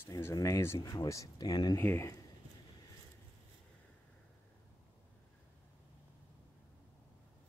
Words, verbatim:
This thing's amazing. I was standing here.